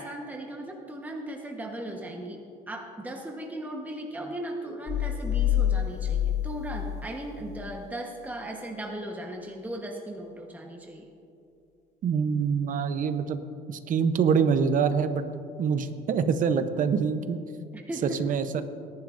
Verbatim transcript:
आसान तरीका मतलब तुरंत ऐसे डबल हो जाएंगी। आप दस रुपए की नोट भी लेके आओगे ना, तुरंत ऐसे बीस हो जानी चाहिए, तुरंत। आई मीन दस का ऐसे डबल हो जाना चाहिए, दो दस की नोट हो जानी चाहिए। हम्म, हाँ, ये मतलब स्कीम तो बड़ी मजेदार है, बट मुझे ऐसा लगता नहीं कि सच में ऐसा